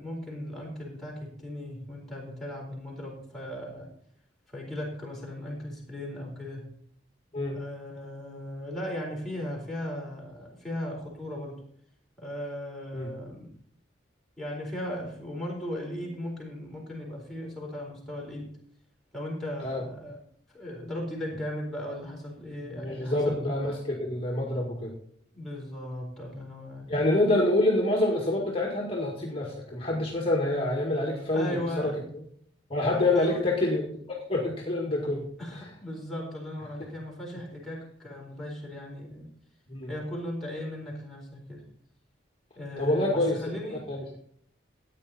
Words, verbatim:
ممكن الأنكل بتاعك يتني وأنت بتلعب بالمضرب ف... فيجيلك مثلا أنكل سبرين أو كده. مم. آه لا يعني فيها فيها فيها خطورة برضو. مم. آه يعني فيها، وبرضو الإيد ممكن ممكن يبقى فيه إصابات على مستوى الإيد لو أنت اه ضربت إيدك جامد بقى، ولا حصل إيه يعني، مش ظابط بقى حصل. ماسكة المضرب وكده. بالظبط، الله ينور يعني عليك. نقدر نقول ان معظم الاصابات بتاعتها انت اللي هتصيب نفسك، محدش مثلا هي- هيعمل عليك فاول يكسرك أيوه. الجو، ولا حد يعمل عليك أيوه. تاكل ولا الكلام ده كله. بالظبط، الله ينور عليك. هي ما فيهاش احتكاك مباشر يعني، هي مم. كله انت ايه منك لنفسك كده. طب آه والله بس كويس، الفكرة خليني كويس.